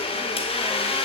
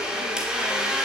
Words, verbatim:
(no speech)